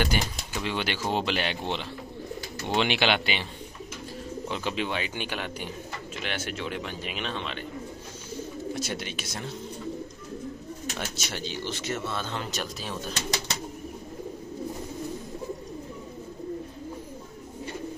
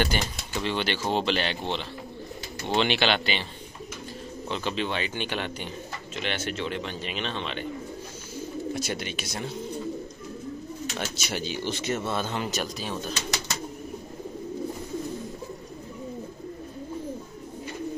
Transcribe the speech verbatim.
रहते हैं, कभी वो देखो वो ब्लैक वो रहा वो निकल आते हैं और कभी वाइट निकल आते हैं। चलो ऐसे जोड़े बन जाएंगे ना हमारे अच्छे तरीके से ना। अच्छा जी, उसके बाद हम चलते हैं उधर।